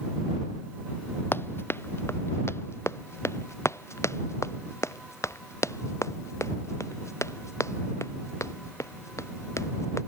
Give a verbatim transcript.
(no speech)